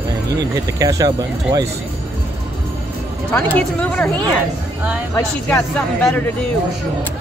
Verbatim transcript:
Man, you need to hit the cash out button twice. Tanya keeps moving her hand like she's got something better to do.